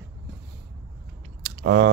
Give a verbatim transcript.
Uh,